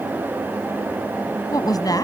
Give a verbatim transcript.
What was that?